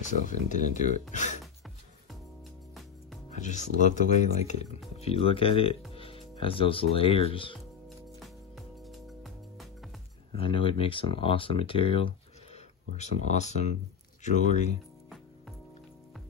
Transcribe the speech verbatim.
myself and didn't do it. I just love the way, like, it, if you look at it, it has those layers. I know it makes some awesome material or some awesome jewelry.